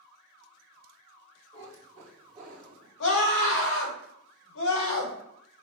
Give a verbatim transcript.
(no speech)